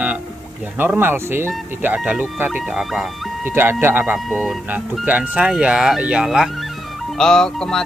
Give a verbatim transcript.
ya normal sih, tidak ada luka, tidak apa, tidak ada apapun. Nah, dugaan saya ialah uh, kematian